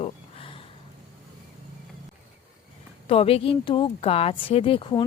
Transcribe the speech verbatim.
তবে কিন্তু গাছে দেখুন